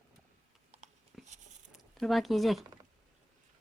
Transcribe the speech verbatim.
Dur bak yiyecek.